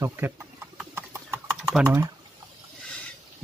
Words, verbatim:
loket apa namanya